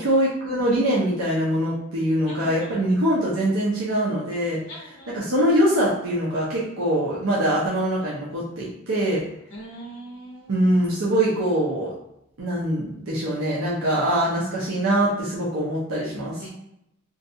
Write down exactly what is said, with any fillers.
教育の理念みたいなものっていうのが、やっぱり日本と全然違うので、なんかその良さっていうのが結構まだ頭の中に残っていて、うーん。うん、すごいこう、なんでしょうね、なんか、ああ、懐かしいなってすごく思ったりします。